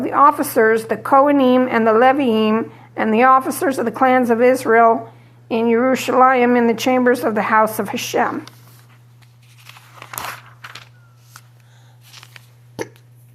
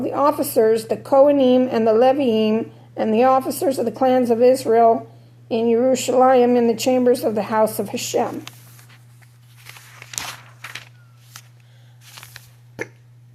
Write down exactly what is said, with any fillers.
the officers, the Kohanim and the Leviim, and the officers of the clans of Israel in Yerushalayim in the chambers of the house of Hashem.